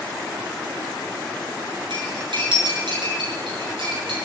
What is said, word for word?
(no speech)